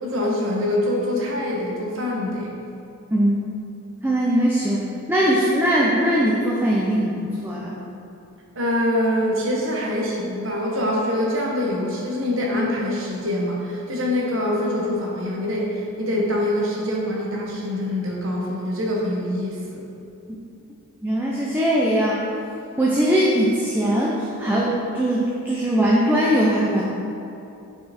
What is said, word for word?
我主要喜欢这个做做菜的、做饭的。嗯，看来你很喜欢，那你是那那你做饭一定很不错啊。呃，其实还行吧。我主要是觉得这样的游戏是你得安排时间嘛，就像那个分手厨房一样，你得你得当一个时间管理大师，你才能得高分。我觉得这个很有意思。原来是这样。我其实以前还就是就是玩端游还玩